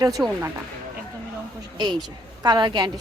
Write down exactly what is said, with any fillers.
এটা হচ্ছে ওড়নাটা, একদমই রং কষ, এই যে কালার গ্যারান্টি